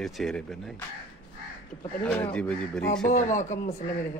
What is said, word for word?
चेहरे पे नहीं तो पता नहीं अजीब अजीब बारीक से आबो हवा का मसला मेरे